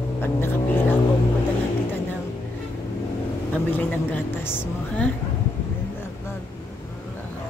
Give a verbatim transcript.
Pag nakapira ako, padala kita ng pambili ng gatas mo, ha?